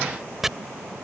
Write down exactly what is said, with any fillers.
(no speech)